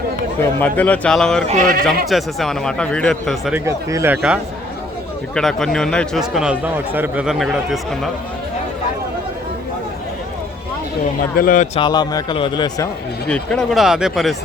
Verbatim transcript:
So మధ్యలో చాలా వరకు జంప్ చేసేసామన్నమాట, వీడియో సరిగ్గా తీయలేక. ఇక్కడ కొన్ని ఉన్నాయి, చూసుకొని వెళ్దాం. ఒకసారి బ్రదర్ని కూడా తీసుకుందాం. సో మధ్యలో చాలా మేకలు వదిలేసాం. ఇక్కడ కూడా అదే పరిస్థితి.